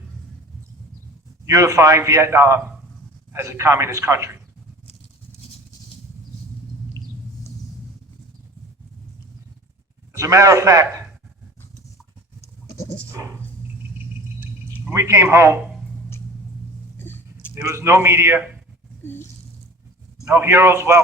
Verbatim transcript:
unifying Vietnam as a communist country. As a matter of fact, when we came home, there was no media, no heroes welcome.